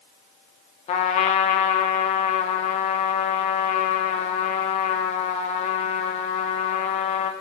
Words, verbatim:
(no speech)